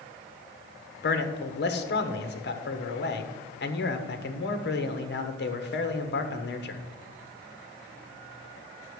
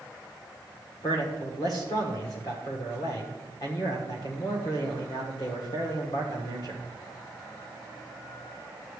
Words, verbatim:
Burnett less strongly as it got further away, and Europe beckoned more brilliantly now that they were fairly embarked on their journey.